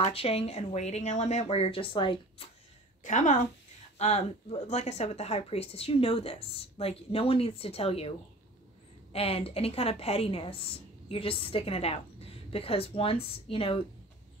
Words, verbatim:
watching and waiting element where you're just like, come on. Um, like I said with the High Priestess, you know this. Like, no one needs to tell you. And any kind of pettiness, you're just sticking it out. Because once, you know,